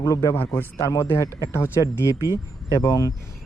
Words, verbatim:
গুলো ব্যবহার করছি, তার মধ্যে একটা হচ্ছে ডিএপি এবং